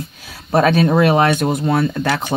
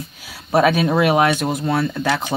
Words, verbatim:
but I didn't realize there was one that close.